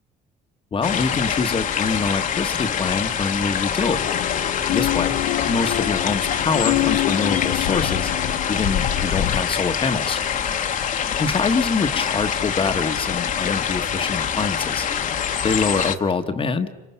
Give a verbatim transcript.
Well, you can choose a green electricity plan from your utility. This way, most of your home's power comes from renewable sources, even if you don't have solar panels. And try using rechargeable batteries and energy efficient appliances. They lower overall demand